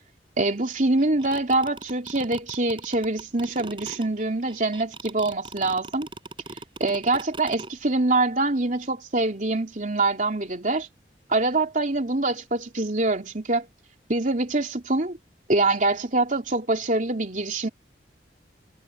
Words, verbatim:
E, bu filmin de galiba Türkiye'deki çevirisini şöyle bir düşündüğümde cennet gibi olması lazım. E, gerçekten eski filmlerden yine çok sevdiğim filmlerden biridir. Arada hatta yine bunu da açıp açıp izliyorum. Çünkü Reese Witherspoon yani gerçek hayatta da çok başarılı bir girişim